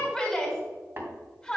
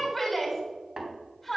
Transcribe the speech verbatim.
Effortless.